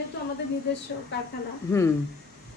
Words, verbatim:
তো আমাদের নিজস্ব কারখানা। হুম